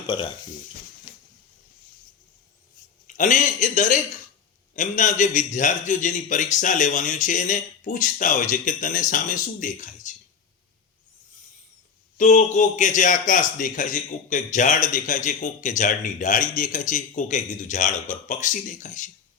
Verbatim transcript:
પર રાખ્યું હતું. અને એ દરેક એમના જે વિદ્યાર્થીઓ જેની પરીક્ષા લેવાની છે એને પૂછતા હોય છે કે તને સામે શું દેખાય છે. તો કોક કે છે આકાશ દેખાય છે, કોક કે ઝાડ દેખાય છે, કોક કે ઝાડની ડાળી દેખાય છે, કોકે કીધું ઝાડ ઉપર પક્ષી દેખાય છે.